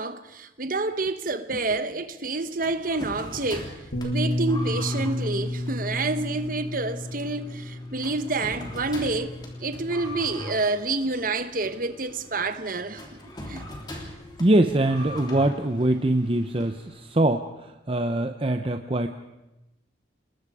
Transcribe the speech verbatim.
Without its pair, it feels like an object waiting patiently, as if it uh, still believes that one day it will be uh, reunited with its partner. Yes, and what waiting gives us shock uh, at a quite